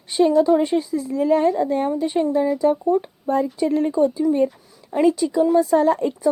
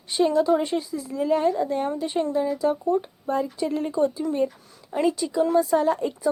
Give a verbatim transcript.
शेंगा थोडेसे शिजलेले आहेत. आता यामध्ये शेंगदाण्याचा कूट, बारीक चिरलेली कोथिंबीर आणि चिकन मसाला एक